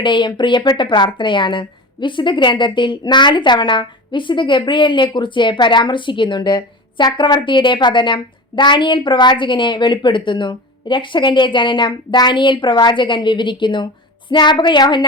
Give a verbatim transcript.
യുടെയും പ്രിയപ്പെട്ട പ്രാർത്ഥനയാണ്. വിശുദ്ധ ഗ്രന്ഥത്തിൽ നാല് തവണ വിശുദ്ധ ഗബ്രിയേലിനെ കുറിച്ച് പരാമർശിക്കുന്നുണ്ട്. ചക്രവർത്തിയുടെ പതനം ദാനിയേൽ പ്രവാചകനെ വെളിപ്പെടുത്തുന്നു. രക്ഷകന്റെ ജനനം ദാനിയേൽ പ്രവാചകൻ വിവരിക്കുന്നു. സ്നാപക യോഹന്നാൻ